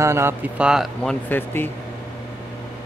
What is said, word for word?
On Optiflat one fifty.